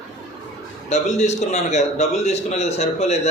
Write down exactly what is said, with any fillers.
డబ్బులు తీసుకున్నాను కదా, డబ్బులు తీసుకున్నా కదా, సరిపోలేదా?